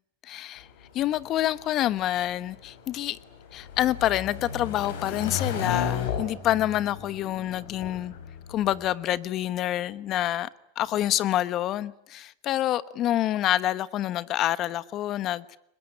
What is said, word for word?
Yung magulang ko naman, hindi ano pa rin, nagtatrabaho pa rin sila. Hindi pa naman ako yung naging kumbaga breadwinner na ako yung sumalon. Pero nung naalala ko nung nag-aaral ako, nag